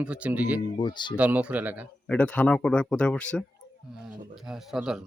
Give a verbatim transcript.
পশ্চিম দিকে ধর্মপুর এলাকা। এটা থানা কোথায় কোথায় পড়ছে? সদর।